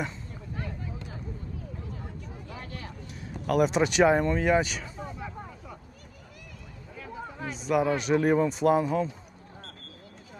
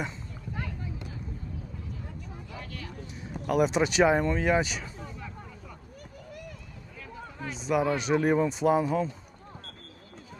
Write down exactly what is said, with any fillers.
Але втрачаємо м'яч. Зараз же лівим флангом.